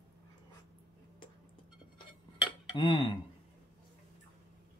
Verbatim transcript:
Mmm.